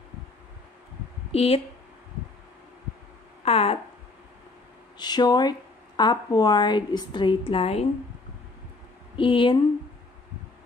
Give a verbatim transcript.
eat at short upward straight line in